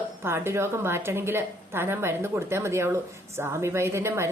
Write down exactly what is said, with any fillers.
പാണ്ഡുരോഗം മാറ്റണമെങ്കിൽ താൻ ആ മരുന്ന് കൊടുത്താൽ മതിയാവുള്ളൂ. സ്വാമി വൈദ്യന്റെ മരുന്ന്